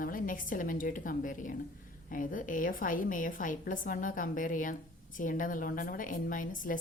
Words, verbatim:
നമ്മൾ next എലമെന്റുമായിട്ട് compare ചെയ്യാണ്. അതായത് എ ഓഫ് ഐയും A of I plus one compare ചെയ്യാൻ ചെയ്യേണ്ടതെന്നുള്ളതുകൊണ്ടാണ് ഇവിടെ എൻ മൈനസ് ലെസ്